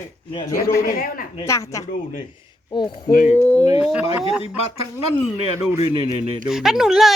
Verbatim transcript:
เนี่ยดูดูนี่จ้าจ้าดูนี่โอ้โหนี่สบายกิติบัตรทั้งนั้นเนี่ยดูดินี่นี่ดูดิเป็นหนุนเลย